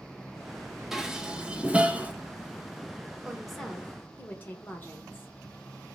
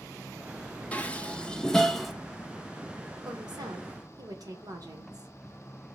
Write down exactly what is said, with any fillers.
On the south, he would take lodgings.